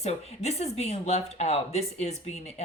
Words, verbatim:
So this is being left out. This is being